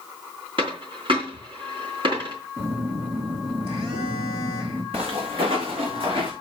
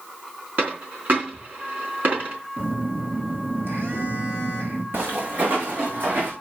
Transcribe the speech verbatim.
(no speech)